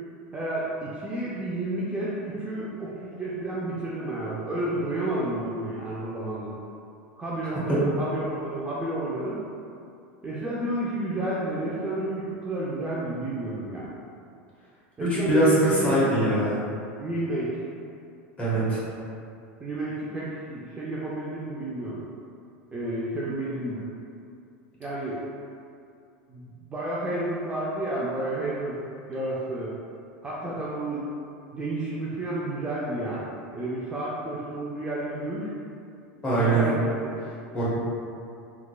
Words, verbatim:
Eğer ikiyi bir yirmi kez, üçü otuz kez falan bitirdim herhalde. Öyle doyamadım yani o zamanlar. Habire oynadım, habire oynadım, habire oynadım. Eskiden diyor ki güzeldi, eskiden diyor ki bu kadar güzeldi bilmiyorum yani. üç biraz kısaydı ya. Remake. Evet. Remake'i pek şey yapabildim mi bilmiyorum. Ee, sevebildim mi? Yani Biohazard vardı ya, Biohazard yarası. Hakikaten onun değişimi falan güzeldi yani. Ee, bir saat koştuğumuz bir yerde görüş. Aynen. O